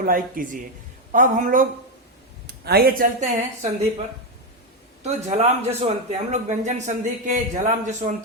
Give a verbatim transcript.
Like कीजिए। अब हम लोग आइए चलते हैं संधि पर। तो झलाम जसवंती, हम लोग व्यंजन संधि के झलाम जसवंती